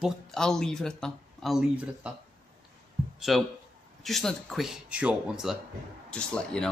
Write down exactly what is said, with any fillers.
but I'll leave it at that. I'll leave it at that. So, just a quick short one today, just to let you know.